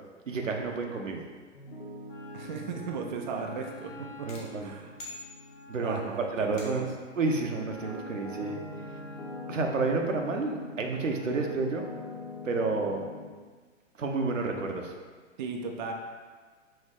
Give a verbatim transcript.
y que casi no pueden conmigo. Vos te sabes resto. No, no. Pero bueno, aparte de las cosas, uy, sí, son unos tiempos que dice. O sea, para bien o para mal, hay muchas historias, creo yo, pero son muy buenos recuerdos. Sí, total.